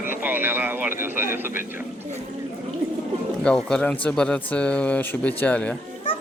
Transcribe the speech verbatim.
पाहुण्याला वाढदिवसाच्या शुभेच्छा. गावकऱ्यांचं बऱ्याच शुभेच्छा आल्या.